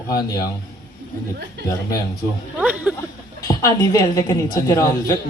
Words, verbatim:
Haniang, ini biar meng so. Ani velve kanito tiro.